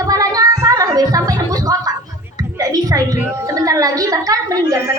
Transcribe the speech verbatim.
Kepalanya parah, weh, sampai nembus kotak. Tidak bisa ini. Sebentar lagi bahkan meninggal.